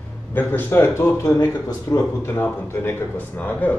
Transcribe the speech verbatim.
Dakle, šta je to? To je nekakva struja puta napon, to je nekakva snaga.